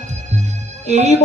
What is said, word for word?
এই